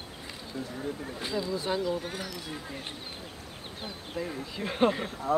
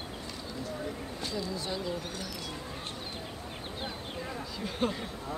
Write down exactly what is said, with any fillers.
这不算我都不太理解。